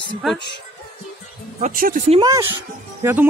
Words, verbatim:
Если хочешь. А что, ты снимаешь? Я думаю...